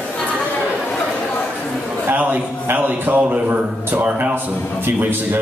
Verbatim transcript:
Allie, Allie called over to our house a few weeks ago.